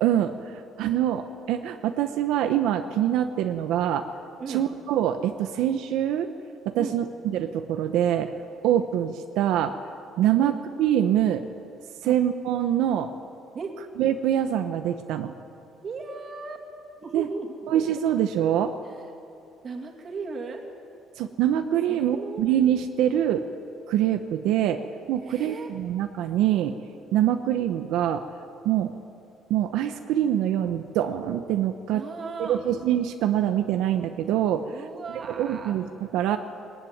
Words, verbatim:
うん。あの、え、私は今気になってるのが、ちょううん。ど、えっと、先週、うん。私の住んでるところでオープンした生クリームあ、専門のえ、クレープ屋さんができたの。いやで、美味しそうでしょ？ー、生クリーム。そう、生クリームを売りにしてるクレープで、もうクレープの中に生クリームがもう、もうアイスクリームのようにドーンって乗っかってる写あ真しかまだ見てないんだけど、あー、うそれをオープンわしてから